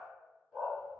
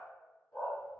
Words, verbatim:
(no speech)